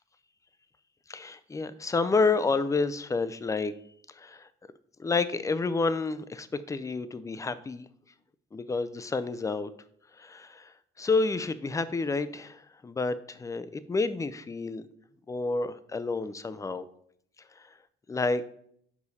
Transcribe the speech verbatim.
Yeah, summer always felt like like everyone expected you to be happy because the sun is out. So you should be happy, right? But uh, it made me feel more alone somehow. Like